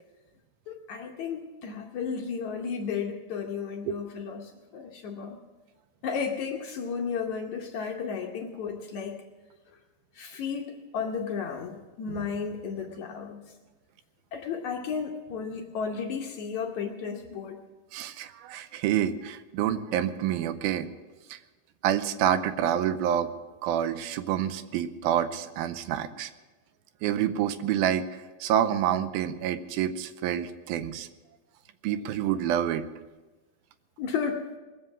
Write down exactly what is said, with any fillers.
I think travel really did turn you into a philosopher, Shubham. I think soon you're going to start writing quotes like feet on the ground, mind in the clouds. At- I can only already see your Pinterest board. Hey, don't tempt me, okay? I'll start a travel vlog called Shubham's Deep Thoughts and Snacks. Every post be like, saw a mountain, ate chips, felt things. People would love it. Dude,